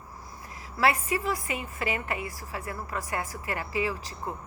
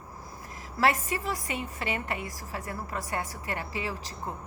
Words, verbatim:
Mas se você enfrenta isso fazendo um processo terapêutico,